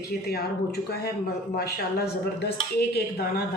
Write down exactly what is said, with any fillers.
देखिए तैयार हो चुका है माशाल्लाह ज़बरदस्त, एक एक दाना